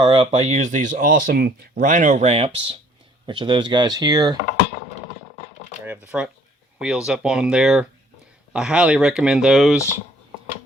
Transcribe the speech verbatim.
up, I use these awesome Rhino ramps, which are those guys here. I have the front wheels up on them there. I highly recommend those.